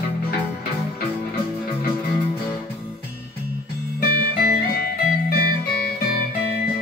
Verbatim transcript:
(no speech)